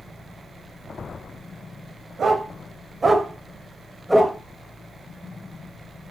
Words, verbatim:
(no speech)